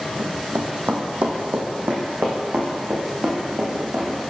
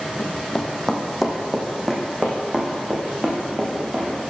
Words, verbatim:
(no speech)